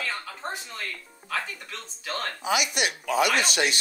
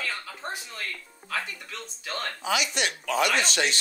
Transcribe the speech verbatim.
I personally, I think the build's done. I think I would say